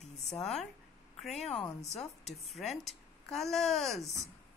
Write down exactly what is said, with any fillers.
These are crayons of different colors.